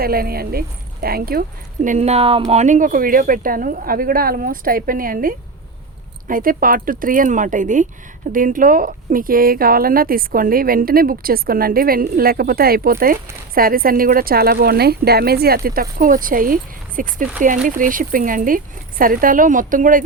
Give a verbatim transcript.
అయినాయండి. Thank you. నిన్న morning ఒక వీడియో పెట్టాను, అవి కూడా ఆల్మోస్ట్ అయిపోయినాయండి. అయితే పార్ట్ త్రీ అనమాట ఇది. దీంట్లో మీకు ఏ కావాలన్నా తీసుకోండి, వెంటనే బుక్ చేసుకోండి, వెన్ లేకపోతే అయిపోతాయి. శారీస్ అన్నీ కూడా చాలా బాగున్నాయి. డ్యామేజీ అతి తక్కువ వచ్చాయి. సిక్స్ ఫిఫ్టీ అండి, ఫ్రీ షిప్పింగ్ అండి. సరితాలో మొత్తం కూడా